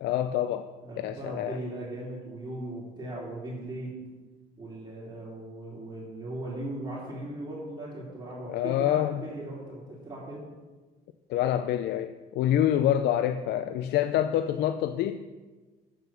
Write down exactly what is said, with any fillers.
اه طبعا. يا بقى الدنيا سلام. بقى جامد ويويو وبتاع وبيج ليد وال و- واللي هو اليويو، عارف اليويو برضه ده كنت بلعبه. اكيد بتلعب اه بيلي، لو انت كنت بتلعب بيلي. كنت بلعب بيلي، ايوه. واليويو برضه عارفها، مش اللي هي بتاعت بتقعد تتنطط دي؟